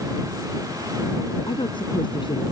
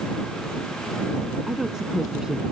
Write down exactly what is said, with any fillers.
adults appear to be